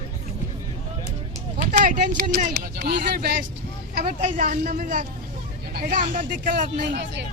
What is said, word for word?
কোথায় টেনশন নাই, নিজের বেস্ট। এবার তাই জাহান্নামে যাক, এটা আমরা দেখে লাভ নেই।